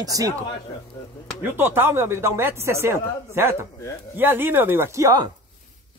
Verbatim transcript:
vinte e cinco. E o total, meu amigo, dá um metro e sessenta, certo? E ali, meu amigo, aqui, ó,